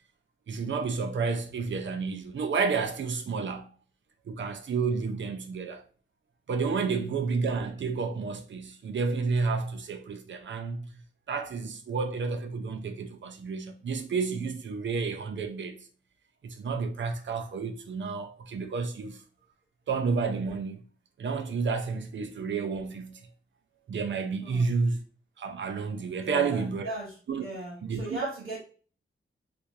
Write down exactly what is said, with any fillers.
You should not be surprised if there's an issue. No, while they are still smaller, you can still leave them together. But then when they grow bigger and take up more space, you definitely have to separate them. And that is what a lot of people don't take into consideration. The space you used to rear a hundred beds, it will not be practical for you to now, okay, because you've turned over the money, you now want to use that same space to rear one fifty. There might be issues um, along the way, especially with Yeah, brothers. that's Don't- yeah. They So you don't have to get